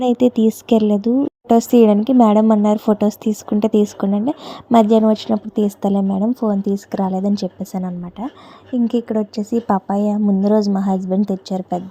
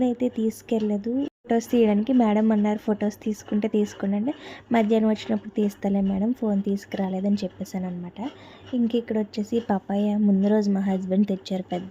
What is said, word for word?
అయితే తీసుకెళ్ళలేదు. ఫొటోస్ తీయడానికి మేడం అన్నారు, ఫొటోస్ తీసుకుంటే తీసుకునండి, మధ్యాహ్నం వచ్చినప్పుడు తీస్తాలే మేడం, ఫోన్ తీసుకురాలేదని చెప్పేసాను అనమాట. ఇంక ఇక్కడ వచ్చేసి పపాయ ముందు రోజు మా హస్బెండ్ తెచ్చారు పెద్ద